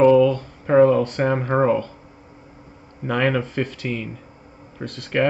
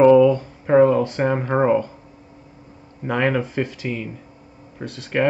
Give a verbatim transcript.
Parallel Sam Hurl, nine of fifteen. Versus Gab.